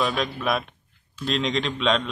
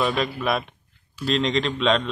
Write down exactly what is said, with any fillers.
back blood, B negative blood